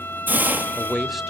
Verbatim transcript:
a waste